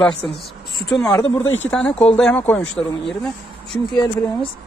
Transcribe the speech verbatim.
Sütun vardı. Burada iki tane kol dayama koymuşlar onun yerine. Çünkü el frenimiz